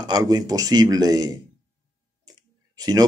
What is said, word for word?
algo imposible, sino